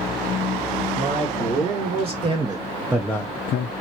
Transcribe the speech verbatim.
My career was ended, but not